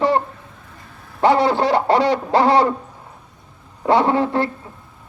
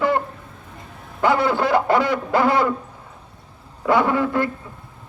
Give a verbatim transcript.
বাংলাদেশের অনেক মহল রাজনৈতিক